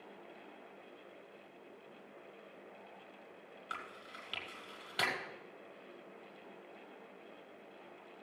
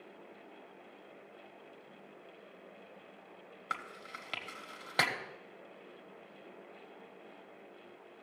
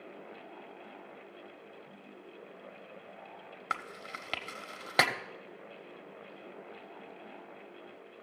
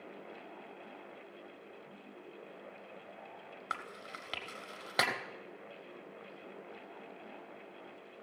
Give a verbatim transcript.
(no speech)